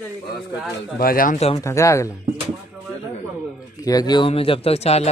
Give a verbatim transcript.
बाजाम तो हम ठका गेल कियाकि ओमे जब तक चार